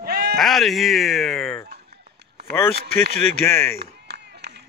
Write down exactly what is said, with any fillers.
Out of here. First pitch of the game.